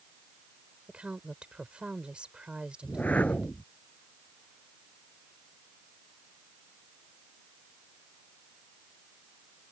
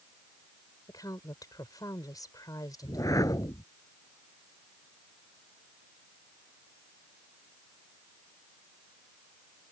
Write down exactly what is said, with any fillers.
The Count looked profoundly surprised and delighted.